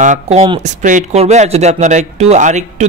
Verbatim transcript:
কম spread করবে। আর যদি আপনারা একটু আর একটু